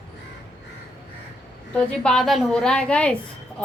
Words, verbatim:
तो जी बादल हो रहा है गाइस